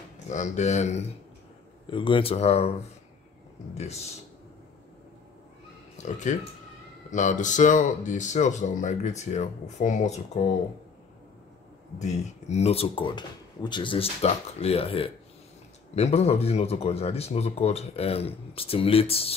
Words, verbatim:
and then you're going to have this. Okay, now the cell the cells that will migrate here will form what we call the notochord, which is this dark layer here. The importance of this notochord is that this notochord um, stimulates